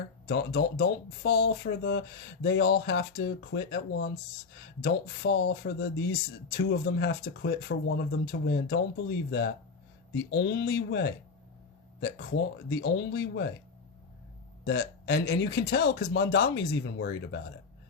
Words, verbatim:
Don't don't don't fall for the they all have to quit at once. Don't fall for the these two of them have to quit for one of them to win. Don't believe that. The only way that the only way that and and you can tell because Mondami's even worried about it.